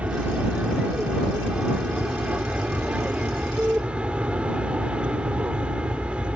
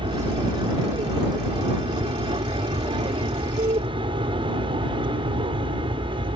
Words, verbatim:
(no speech)